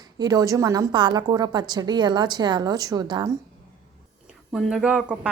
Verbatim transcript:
ఈరోజు మనం పాలకూర పచ్చడి ఎలా చేయాలో చూద్దాం. ముందుగా ఒక